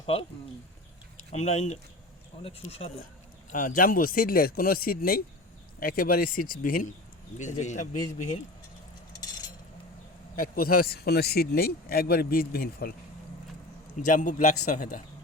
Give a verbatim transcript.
ফল আমরা অনেক সুস্বাদু। হ্যাঁ, জাম্বু সিডলেস, কোনো সিড নেই, একেবারে সিডবিহীন, একটা বীজবিহীন, এক কোথাও কোনো সিড নেই, একবারে বীজবিহীন ফল, জাম্বু ব্ল্যাক সফেদা।